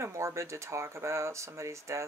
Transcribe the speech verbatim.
Morbid to talk about somebody's death.